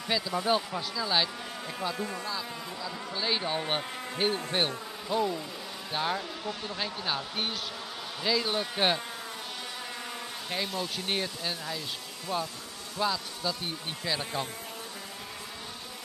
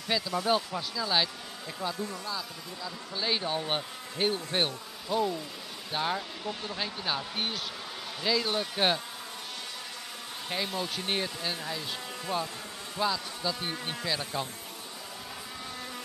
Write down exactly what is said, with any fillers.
vetten, maar wel qua snelheid en qua doen en laten natuurlijk uit het verleden al uh, heel veel. Ho, daar komt er nog eentje naast. Die is redelijk uh, geëmotioneerd en hij is kwaad, kwaad dat hij niet verder kan.